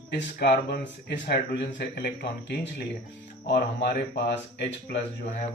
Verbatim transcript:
इस कार्बन इस हाइड्रोजन से इलेक्ट्रॉन खींच लिए और हमारे पास H प्लस जो है